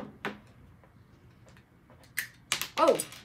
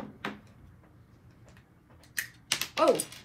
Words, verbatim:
Oh,